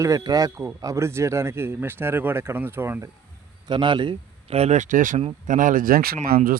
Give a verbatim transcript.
Railway track అభివృద్ధి చేయడానికి machinery కూడా ఇక్కడ ఉంది చూడండి. Tenali railway station, Tenali junction మనం చూస్తాం.